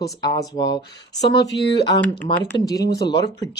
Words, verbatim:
as well. Some of you um, might have been dealing with a lot of projections